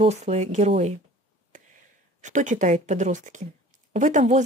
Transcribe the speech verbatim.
взрослые герои. Что читают подростки? В этом возрасте